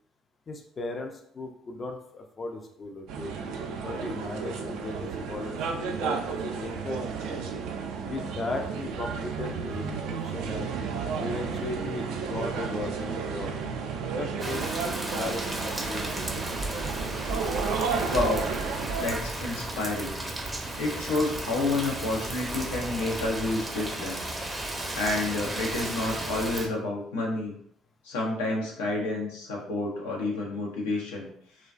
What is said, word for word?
His parents who could not afford his school, okay, but he managed to get a scholarship to go to Kenya. With that, he completed his education and eventually he got a government job. That changed his life completely. Wow, that's inspiring. It shows how one opportunity can make a huge difference. And uh, it is not always about money, sometimes guidance, support, or even motivation